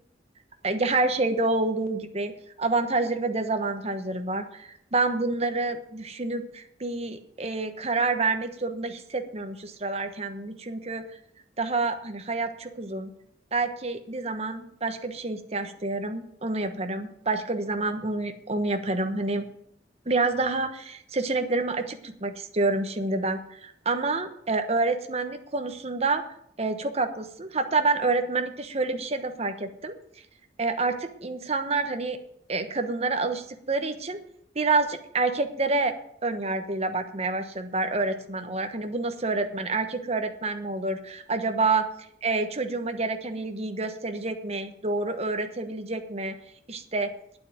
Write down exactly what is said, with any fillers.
E, Her şeyde olduğu gibi avantajları ve dezavantajları var. Ben bunları düşünüp bir e, karar vermek zorunda hissetmiyorum şu sıralar kendimi. Çünkü daha hani hayat çok uzun. Belki bir zaman başka bir şeye ihtiyaç duyarım, onu yaparım. Başka bir zaman onu, onu yaparım. Hani biraz daha seçeneklerimi açık tutmak istiyorum şimdiden. Ama e, öğretmenlik konusunda e, çok haklısın. Hatta ben öğretmenlikte şöyle bir şey de fark ettim. E, artık insanlar hani e, kadınlara alıştıkları için birazcık erkeklere ön yargıyla bakmaya başladılar öğretmen olarak. Hani bu nasıl öğretmen? Erkek öğretmen mi olur? Acaba e, çocuğuma gereken ilgiyi gösterecek mi? Doğru öğretebilecek mi? İşte